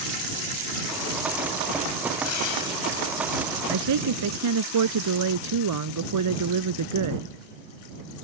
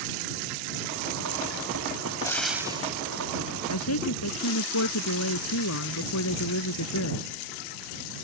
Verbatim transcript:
I take it they can't afford to delay too long before they deliver the goods.